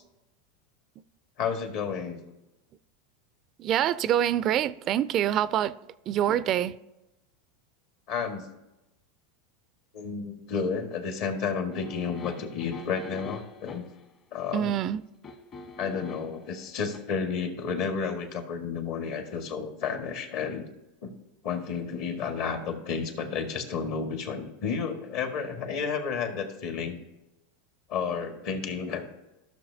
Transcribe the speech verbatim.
How's it going? Yeah, it's going great. Thank you. How about your day? I'm good. At the same time, I'm thinking of what to eat right now. And, um, Mm, I don't know. It's just early. Whenever I wake up early in the morning, I feel so famished and wanting to eat a lot of things, but I just don't know which one. Do you ever, have you ever had that feeling or thinking that?